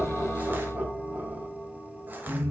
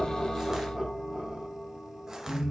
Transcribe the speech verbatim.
(no speech)